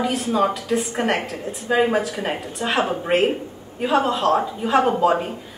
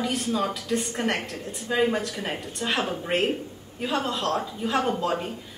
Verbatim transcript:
body is not disconnected. It's very much connected. So I have a brain, you have a heart, you have a body.